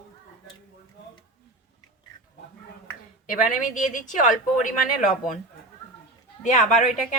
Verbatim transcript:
এবারে আমি দিয়ে দিচ্ছি অল্প পরিমাণে লবণ, দিয়ে আবার ওইটাকে